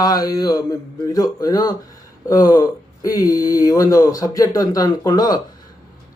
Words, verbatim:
ಇದು ಏನೋ ಈ ಒಂದು ಸಬ್ಜೆಕ್ಟ್ ಅಂತ ಅಂದ್ಕೊಂಡು